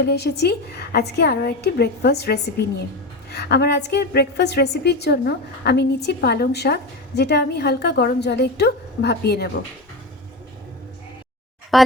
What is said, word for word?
চলে এসেছি আজকে আরও একটি ব্রেকফাস্ট রেসিপি নিয়ে। আমার আজকের ব্রেকফাস্ট রেসিপির জন্য আমি নিচ্ছি পালং শাক, যেটা আমি হালকা গরম জলে একটু ভাপিয়ে নেব।